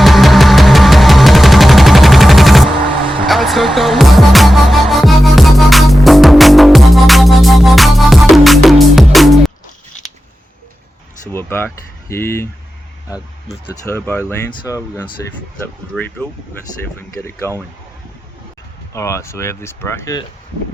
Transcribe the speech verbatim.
I took the... So we're back here at, with the Turbo Lancer. We're going to see if that was rebuilt. We're going to see if we can get it going. Alright, so we have this bracket.